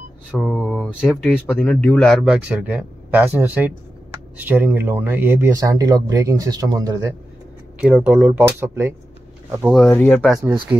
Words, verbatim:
So safety wise பார்த்தீங்கன்னா dual air bags இருக்குது. Passenger side steering வீலில் ஒன்று, ABS anti lock braking system வந்துடுது. கீழே டுவெல் வோல்ட் பவர் சப்ளை. அப்போது ரியர் பேசஞ்சர்ஸ்க்கு